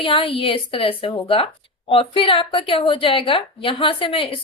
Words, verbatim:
यहाँ ये इस तरह से होगा और फिर आपका क्या हो जाएगा, यहाँ से मैं इस